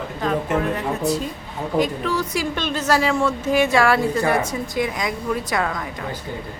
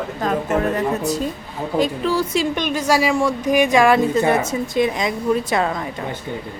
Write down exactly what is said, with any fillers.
তারপরে দেখাচ্ছি একটু সিম্পল ডিজাইনের মধ্যে যারা নিতে যাচ্ছেন চেন এক ভরি চার আনা এটা